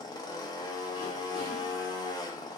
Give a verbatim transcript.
(no speech)